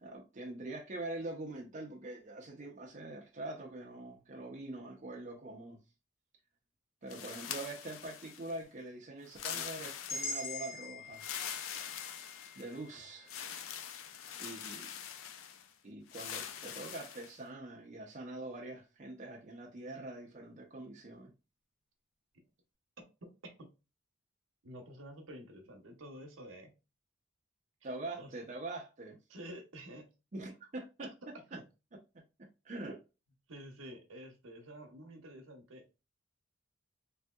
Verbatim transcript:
Ah, tendrías que ver el documental porque ya hace tiempo, hace rato que no, que lo vi, no me acuerdo cómo. Pero por ejemplo, este en particular que le dicen el Sandler es como una bola roja de luz. Y, y cuando te toca te sana y ha sanado varias gentes aquí en la tierra de diferentes condiciones. No, pues suena súper interesante todo eso de... Te ahogaste, te ahogaste. Sí. Sí, sí, este, suena muy interesante.